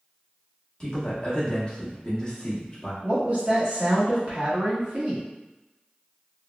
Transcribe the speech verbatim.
People have evidently been deceived by What was that sound of pattering feet?